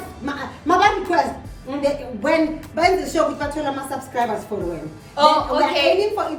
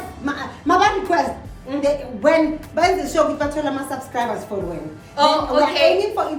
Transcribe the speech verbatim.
My request when by the show we battle my subscribers for when. Oh, okay. We're aiming for